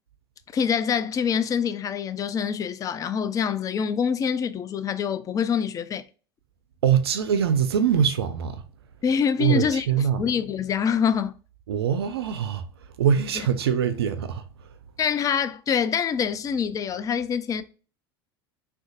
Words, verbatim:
可以在在这边申请他的研究生学校，然后这样子用工签去读书，他就不会收你学费。哦，这个样子这么爽吗？对，因为毕我的竟这是一个天呐，福利国家。哇，我也想去瑞典啊！但是他对，但是得是你得有他的一些前